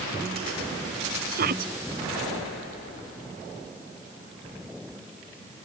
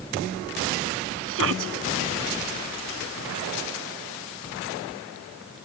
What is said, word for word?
(no speech)